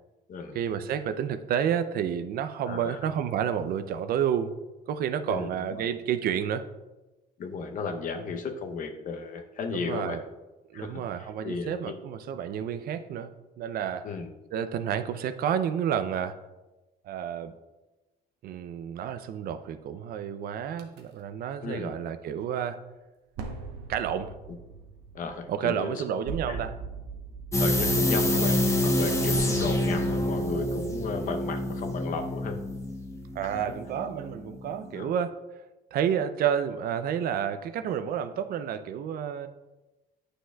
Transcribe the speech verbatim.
Ừm. Khi mà xét về tính thực tế á, thì nó không À, bao nó không phải là một lựa chọn tối ưu, có khi nó còn, ừm, à, gây gây chuyện nữa. đúng rồi, nó làm giảm hiệu suất công việc, ờ, khá Đúng nhiều á rồi, bạn. đúng rồi, hông phải chỉ Thì sếp mà thì có một số bạn nhân viên khác nữa, nên là, ừm, ờ, thỉnh thoảng cũng sẽ có những cái lần, à, ờ, ừm, nói là xung đột thì cũng hơi quá, là nó sẽ, ừm, gọi là, kiểu, a, cãi lộn. ừm, ờ, Ủa, cãi lộn với xung đột có giống nhau hông ta? ờ, chắc cũng giống á bạn, hoặc là, kiểu, xung đột ngầm mà mọi người cũng, ơ, bằng mặt mà không bằng lòng á ha. À, cũng có, bên mình cũng có, kiểu, ơ, thấy, a, cho à, thấy là cái cách mà mình muốn làm tốt nên là, kiểu, ơ